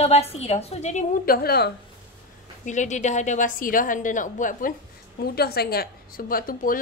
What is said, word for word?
Basi dah. So jadi mudah lah. Bila dia dah ada basi dah, anda nak buat pun mudah sangat. Sebab tu pola